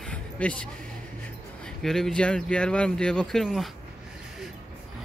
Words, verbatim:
Hiç görebileceğimiz bir yer var mı diye bakıyorum ama